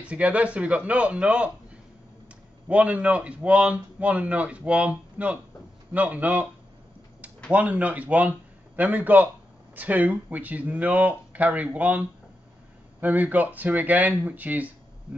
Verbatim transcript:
together. So we've got naught and naught. One and naught is one. One and naught is one. Naught, naught and naught. One and naught is one. Then we've got two, which is naught, carry one. Then we've got two again, which is